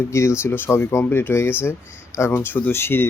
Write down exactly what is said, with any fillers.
grill ছিল সবই complete হয়ে গেছে, এখন শুধু সিঁড়ি